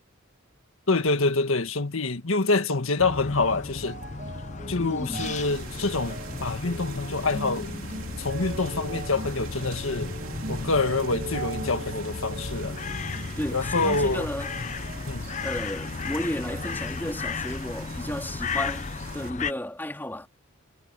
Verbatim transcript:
对对对对对，兄弟又在总结到很好啊，就是就是这种把运动当做爱好，从运动方面交朋友，真的是我个人认为最容易交朋友的方式啊。对，然后那这个呢，呃，我也来分享一个小学我比较喜欢的一个爱好吧。